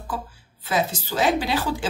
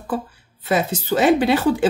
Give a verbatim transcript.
ففي السؤال بناخد